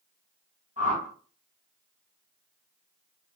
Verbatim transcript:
(no speech)